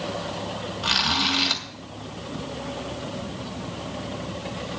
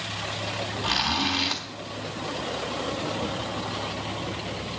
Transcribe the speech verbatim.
(no speech)